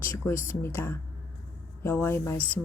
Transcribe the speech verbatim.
치고 있습니다. 여호와의 말씀